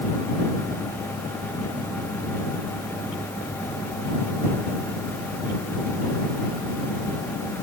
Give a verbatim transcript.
(no speech)